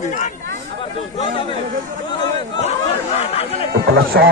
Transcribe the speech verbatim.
Let's